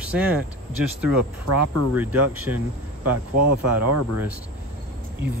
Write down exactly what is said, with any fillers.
percent just through a proper reduction by a qualified arborist, you've